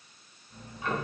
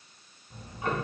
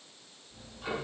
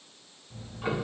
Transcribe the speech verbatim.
(no speech)